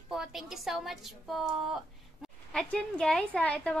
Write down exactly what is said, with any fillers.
po. Thank you so much po. At yun guys, uh, ito